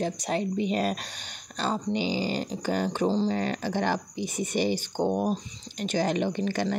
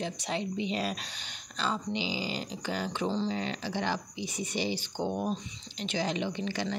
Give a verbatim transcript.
Website भी है। आपने क्रोम में अगर आप पीसी से इसको जो है लॉगिन करना